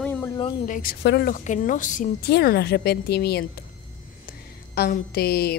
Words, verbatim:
Long legs fueron los que no sintieron arrepentimiento ante